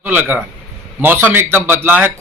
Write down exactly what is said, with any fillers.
तो लग रहा है मौसम एकदम बदला है।